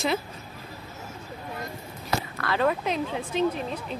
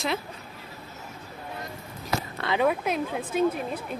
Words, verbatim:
আরও একটা ইন্টারেস্টিং জিনিস,